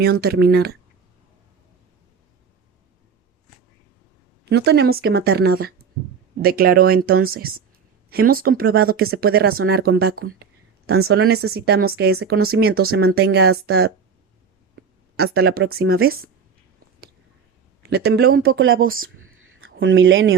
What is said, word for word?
terminar. No tenemos que matar nada, declaró entonces. Hemos comprobado que se puede razonar con Bakun. Tan solo necesitamos que ese conocimiento se mantenga hasta... hasta la próxima vez. Le tembló un poco la voz. Un milenio